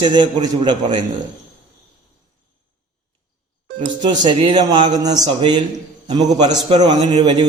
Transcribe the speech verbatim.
യെക്കുറിച്ച് ഇവിടെ പറയുന്നത്. ക്രിസ്തു ശരീരമാകുന്ന സഭയിൽ നമുക്ക് പരസ്പരം അങ്ങനെ ഒരു വലിയ